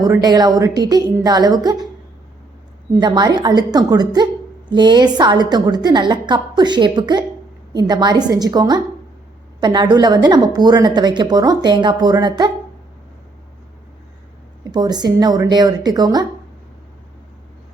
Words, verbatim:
உருண்டைகளாக உருட்டிட்டு இந்த அளவுக்கு இந்த மாதிரி அழுத்தம் கொடுத்து லேசாக அழுத்தம் கொடுத்து நல்ல கப்பு ஷேப்புக்கு இந்த மாதிரி செஞ்சுக்கோங்க. இப்போ நடுவில் வந்து நம்ம பூரணத்தை வைக்க போகிறோம், தேங்காய் பூரணத்தை. இப்போ ஒரு சின்ன உருண்டையை உருட்டிக்கோங்க.